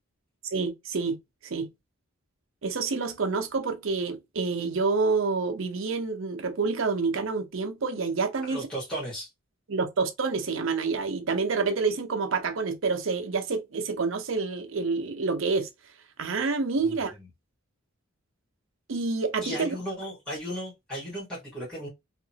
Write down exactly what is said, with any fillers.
Sí, sí, sí. Eso sí los conozco porque eh, yo viví en República Dominicana un tiempo y allá también Los se- tostones. los tostones se llaman allá y también de repente le dicen como patacones, pero se, ya se, se conoce el, el- lo que es. Ah, mira. Ujú. ¿Y a ti Y te hay gusta? uno, hay uno, hay uno en particular que a mí